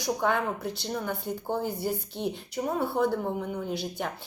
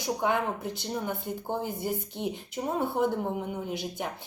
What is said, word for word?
шукаємо причинно-наслідкові зв'язки, чому ми ходимо в минулі життя.